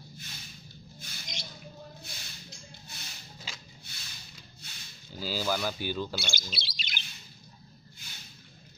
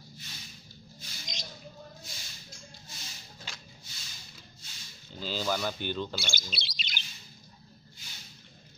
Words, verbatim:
Ini warna biru kenarinya.